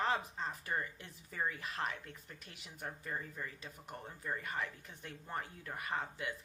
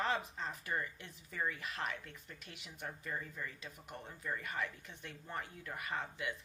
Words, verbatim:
jobs after is very high. The expectations are very, very difficult and very high because they want you to have this